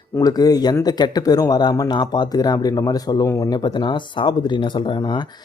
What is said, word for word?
உங்களுக்கு எந்த கெட்ட பேரும் வராமல் நான் பார்த்துக்கிறேன் அப்படின்ற மாதிரி சொல்லவும் உடனே பார்த்தீங்கன்னா சாபுதிரி என்ன சொல்கிறாங்கன்னா,